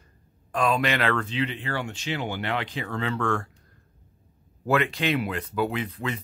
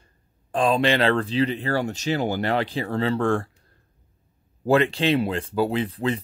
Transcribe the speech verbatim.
Oh man, I reviewed it here on the channel and now I can't remember what it came with, but we've we've